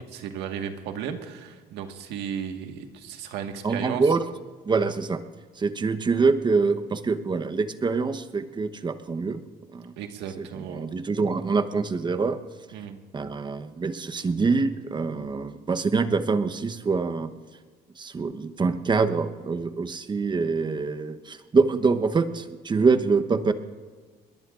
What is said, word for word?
c'est lui arriver problème. Donc, c'est, ce sera une En, en expérience. gros, voilà, c'est ça. C'est tu, tu veux que, parce que voilà, l'expérience fait que tu apprends mieux. Hein. C'est- On Exactement. dit toujours, hein, on apprend de ses erreurs. Mhm. Euh, mais ceci dit, euh, bah, c'est bien que ta femme aussi soit, soit enfin, cadre au- aussi. Et... Donc, donc, en fait, tu veux être le papa